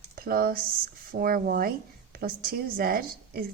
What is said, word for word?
plus four y plus two z is